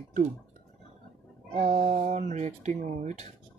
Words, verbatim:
two on reacting it